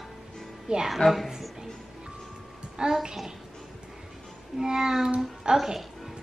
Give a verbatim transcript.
Yeah, I'm okay. sleeping. Okay. Now, okay.